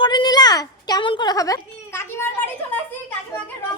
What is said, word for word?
করে নিলা কেমন করে হবে কাকিমার বাড়ি চলে আসি কাকিমাকে রং